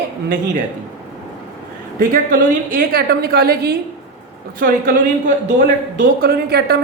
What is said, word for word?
नहीं रहती। ठीक है, क्लोरीन एक एटम निकालेगी, सॉरी क्लोरीन को दो दो क्लोरीन के एटम